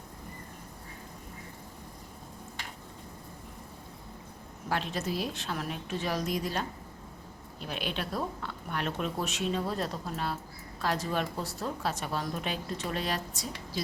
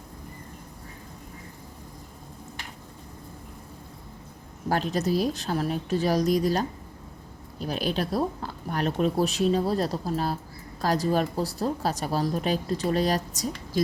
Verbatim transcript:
বাটিটা ধুয়ে সামান্য একটু জল দিয়ে দিলাম। এবার এটাকেও ভালো করে কষিয়ে নেব যতক্ষণ না কাজু আর পোস্তর কাঁচা গন্ধটা একটু চলে যাচ্ছে।